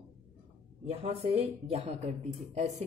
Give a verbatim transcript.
यहाँ से यहाँ कर दीजिए, ऐसे